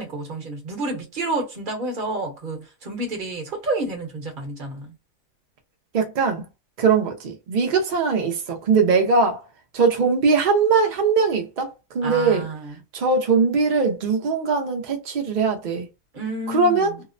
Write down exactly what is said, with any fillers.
그 정신을 누구를 미끼로 준다고 해서 그 좀비들이 소통이 되는 존재가 아니잖아. 약간 그런 거지. 위급 상황에 있어. 근데 내가 저 좀비 한 명, 한 명이 있다? 근데 아, 저 좀비를 누군가는 퇴치를 해야 돼. 그러면 음,